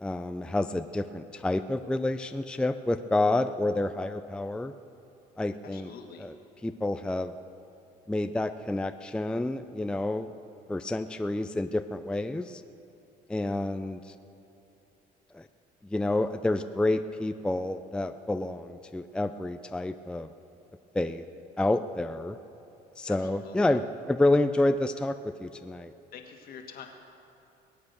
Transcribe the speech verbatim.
um, has a different type of relationship with God or their higher power. I think uh, Absolutely. people have made that connection, you know, for centuries in different ways. And, uh, you know, there's great people that belong to every type of faith out there. So, yeah, Absolutely. I've, I've really enjoyed this talk with you tonight. Thank you for your time.